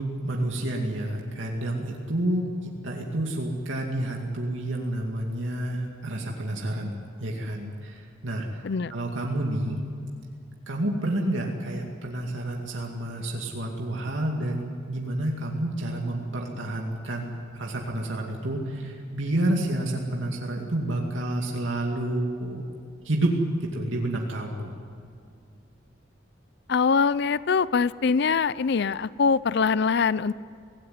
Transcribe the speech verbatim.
Manusia nih ya, kadang itu kita itu suka dihantui yang namanya rasa penasaran, ya kan? Nah, Bener. kalau kamu nih, kamu pernah nggak kayak penasaran sama sesuatu hal dan gimana kamu cara mempertahankan rasa penasaran itu biar si rasa penasaran itu bakal selalu hidup gitu di benak kamu? Awalnya itu pastinya ini ya, aku perlahan-lahan